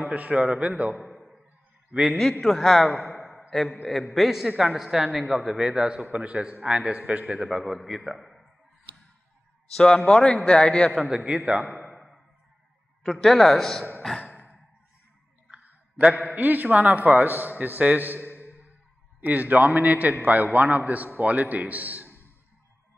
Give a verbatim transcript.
to Sri Aurobindo, we need to have a, a basic understanding of the Vedas, Upanishads, and especially the Bhagavad Gita. So, I am borrowing the idea from the Gita to tell us that each one of us, it says, is dominated by one of these qualities